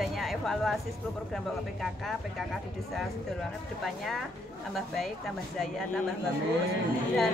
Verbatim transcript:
Banyak evaluasi sepuluh program pokok P K K, P K K di desa Sidoarjo, depannya tambah baik, tambah jaya, tambah bagus. Dan